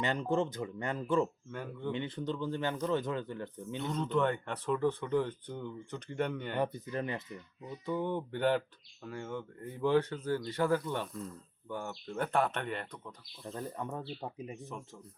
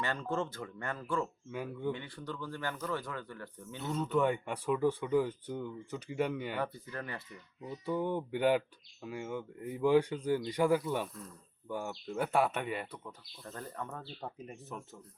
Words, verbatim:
mangrove ঝড়ে mangrove mangrove mini Sundarban যে mangrove ওই ঝড়ে চলে আসছে দ্রুত হয় আর ছোট ছোট চুটকিটা নিয়ে হ্যাঁ পিচিটা নিয়ে আসছে ও তো বিরাট মানে এই বয়সে যে নিশা দেখলাম বাপ রে তাড়াতাড়ি এত কথা তাহলে আমরা যে পাতি লাগি চল চল